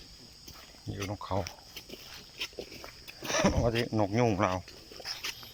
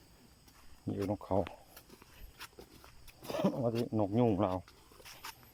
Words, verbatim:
อยู่นกเขาว่าที่นกยุ่งเรา